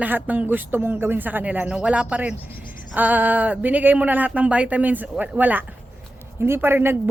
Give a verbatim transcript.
lahat ng gusto mong gawin sa kanila, no? Wala pa rin. Uh, binigay mo na lahat ng vitamins, wala. Hindi pa rin nag